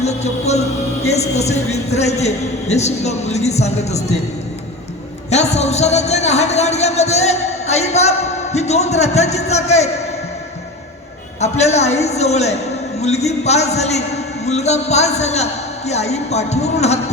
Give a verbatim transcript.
चप्पल केस कसे विंचरायचे हे सुद्धा मुलगी सांगत असते. ह्या संसाराच्या नाहटगाडग्यामध्ये आई बाप ही दोन रथाची चाक आहेत. आपल्याला आई जवळ आहे, मुलगी पास झाली, मुलगा पास झाला की आई पाठीवरून हात